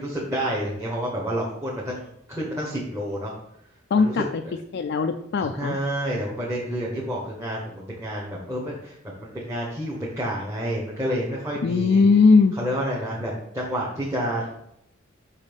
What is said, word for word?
รู้สึกได้อย่างเงี้ยเพราะว่าแบบว่าเราอ้วนมาตั้งขึ้นมาตั้งสิบโลเนาะต้องกลับไปฟิตเนสแล้วหรือเปล่าคะใช่แต่ประเด็นคืออย่างที่บอกคืองานผมมันเป็นงานแบบเออมันแบบมันเป็นงานที่อยู่เป็นกะไงมันก็เลยไม่ค่อยมีเขาเรียกว่าอะไรนะแบบจังหวะที่จะ